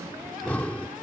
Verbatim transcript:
(no speech)